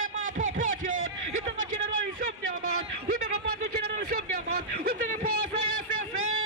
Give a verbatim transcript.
Patriot, ito nga General Insomnia man, we make a part of General Insomnia man, we take a pause.